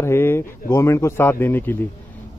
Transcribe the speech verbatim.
है गवर्नमेंट को साथ देने के लिए।